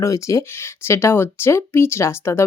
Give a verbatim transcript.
রয়েছে সেটা হচ্ছে পিচ রাস্তা। তবে